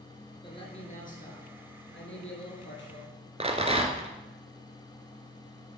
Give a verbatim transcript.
But let me now stop. I may be a little partial.